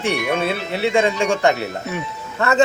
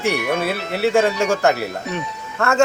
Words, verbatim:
ಅವನು ಎಲ್ಲಿದ್ದಾರೆ ಅಂತ ಗೊತ್ತಾಗ್ಲಿಲ್ಲ. ಹಾಗ